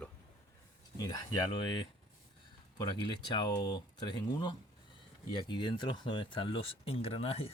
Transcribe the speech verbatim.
Mira, ya lo he... Por aquí le he echado tres en uno. Y aquí dentro, donde están los engranajes,